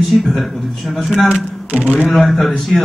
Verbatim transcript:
principios de la Constitución Nacional, como bien lo ha establecido